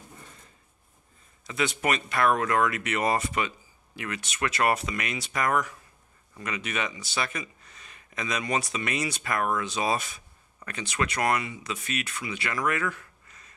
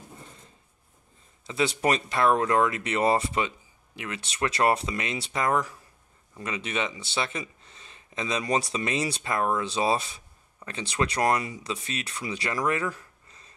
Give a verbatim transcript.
At this point the power would already be off, but you would switch off the mains power. I'm going to do that in a second. And then once the mains power is off, I can switch on the feed from the generator.